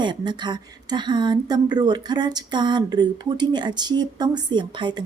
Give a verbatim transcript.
แบบนะคะทหารตำรวจข้าราชการหรือผู้ที่มีอาชีพต้องเสี่ยงภัยต่